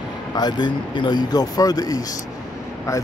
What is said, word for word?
All right, then, you know, you go further east.